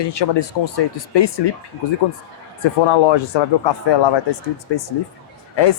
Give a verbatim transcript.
A gente chama desse conceito Space Leap. Inclusive, quando você for na loja, você vai ver o café lá, vai estar escrito Space Leap. É